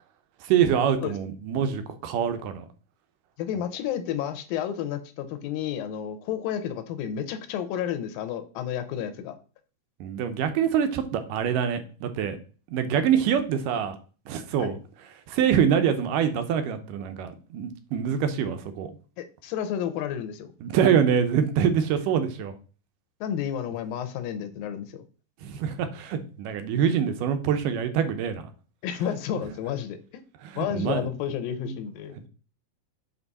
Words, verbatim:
セーフ、アウトもそうです。文字こう変わるから。逆に間違えて回してアウトになっちゃった時に、あの、高校野球とか特にめちゃくちゃ怒られるんです。あの、あの役のやつが。でも逆にそれちょっとあれだね。だって、なんか逆にひよってさ、はい。そう、セーフになるやつも相出さなくなったらなんか難しいわ、そこ。え、それはそれで怒られるんですよ。だよね、絶対でしょ、そうでしょ。なんで今のお前回さねえんだよってなるんですよ。なんか理不尽でそのポジションやりたくねえな。そうなんですよ、マジで。マジであま、のポジション理不尽で。